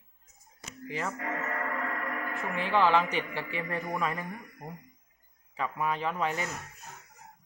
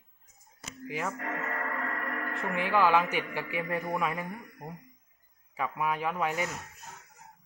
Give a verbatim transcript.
ครับช่วงนี้ก็กำลังติดกับเกมเพย์ทูหน่อยนึงนะผมกลับมาย้อนวัยเล่น